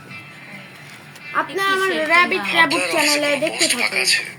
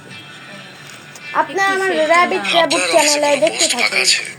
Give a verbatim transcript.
আপনারা আমার rabbit rabbit চ্যানেলে দেখতে থাকুন।